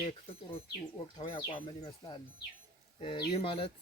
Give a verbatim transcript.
የክፍለ ጦሮቹ ወቅታዊ አቋም ምን ይመስላል? ይህ ማለት